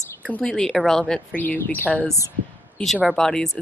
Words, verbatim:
completely irrelevant for you because each of our bodies is